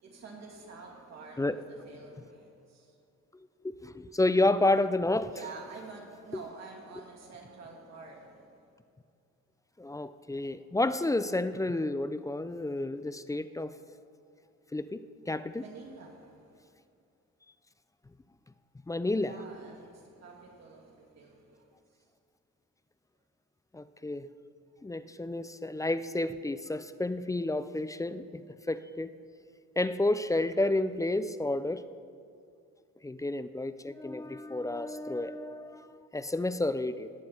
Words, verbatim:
It's on the south part of the Right. Philippines. So you are part of the north? Yeah, I'm on, no, I'm on the central part. Okay. What's the central, what do you call, uh, the state of Philippines? Capital? Manila. Manila. Yeah, it's the capital of the Philippines. Okay. Next one is uh, life safety. Suspend field operation if affected. Enforce shelter in place order. Maintain employee check in every four hours through a S M S or radio.